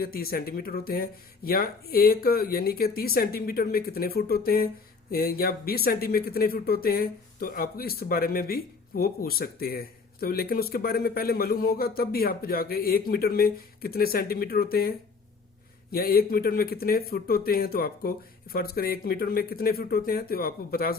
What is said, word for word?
तीस सेंटीमीटर होते हैं, या एक यानी कि तीस सेंटीमीटर में कितने फुट होते हैं, या बीस सेंटीमीटर में कितने फुट होते हैं, तो आप इस बारे में भी वो पूछ सकते हैं। तो लेकिन उसके बारे में पहले मालूम होगा तब भी आप जाके एक मीटर में कितने सेंटीमीटर होते हैं या एक मीटर में कितने फुट होते हैं, तो आपको फर्ज करें एक मीटर में कितने फुट होते हैं तो आप बता